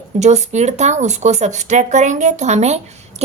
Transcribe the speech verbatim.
जो स्पीड था उसको सब्सट्रैक्ट करेंगे तो हमें